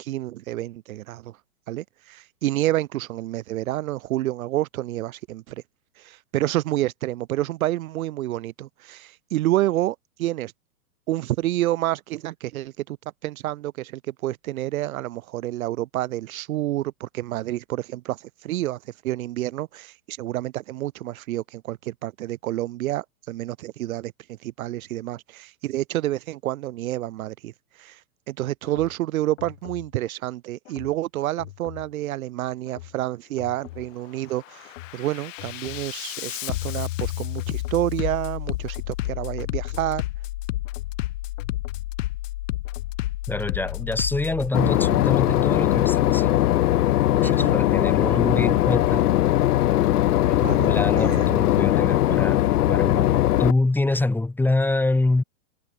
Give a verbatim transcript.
quince, veinte grados, ¿vale? Y nieva incluso en el mes de verano, en julio, en agosto, nieva siempre. Pero eso es muy extremo, pero es un país muy, muy bonito. Y luego tienes un frío más quizás que es el que tú estás pensando, que es el que puedes tener a lo mejor en la Europa del Sur, porque en Madrid, por ejemplo, hace frío, hace frío en invierno y seguramente hace mucho más frío que en cualquier parte de Colombia, al menos de ciudades principales y demás. Y de hecho de vez en cuando nieva en Madrid. Entonces todo el sur de Europa es muy interesante y luego toda la zona de Alemania, Francia, Reino Unido, pues bueno, también es, es una zona pues con mucha historia, muchos sitios que ahora vaya a viajar. Claro, ya, ya estoy anotando absolutamente todo lo que me están diciendo. Gracias para tenerlo muy en cuenta. Plan a futuro voy a tener para, para... ¿Tú tienes algún plan